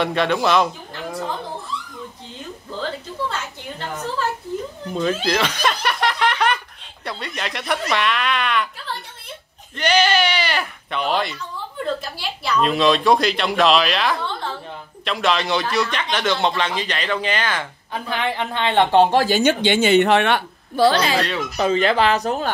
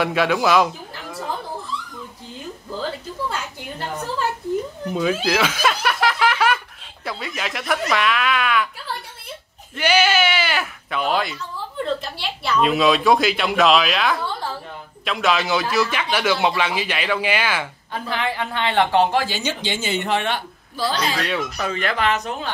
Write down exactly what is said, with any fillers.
Tin coi đúng không? Trúng năm số luôn. mười triệu. Bữa là trúng có ba triệu, năm số ba triệu. mười triệu. Chồng biết vợ sẽ thích mà. Cảm ơn cháu biết. Yeah. Trời ơi. Được cảm giác giàu. Nhiều người có khi trong đời á, trong đời người chưa chắc đã được một lần như vậy đâu nha. Anh hai anh hai là còn có giải nhất giải nhì thôi đó. Bữa này từ giải ba xuống là